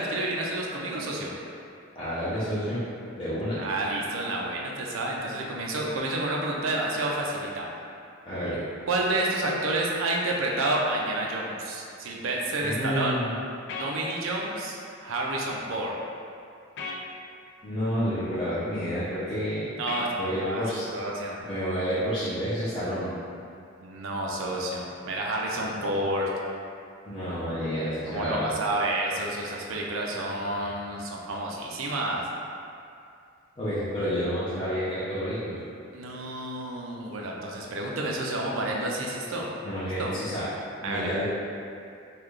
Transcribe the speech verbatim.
¿Quiere venir a hacerlos conmigo, socio? Hágale, socio, de una. Ah, listo, en la buena, usted sabe. Entonces comienzo, comienzo con una pregunta demasiado facilita. Hágale. ¿Cuál de estos actores ha interpretado a Indiana Jones? Sylvester Stallone, Tommy Lee Jones, Harrison Ford. No, de verdad, ni idea, creo que... No, voy a por, socio. Me voy a ir por Sylvester Stallone. No, socio, era Harrison Ford. No, ni idea. ¿Cómo lo vas a ver, socio? Esas películas son, son famosísimas. Ok, pero yo no sabía que era todo. No, bueno, entonces pregúntame, socio, vamos variando así, ¿es esto? No, no, no se sabe. A ver.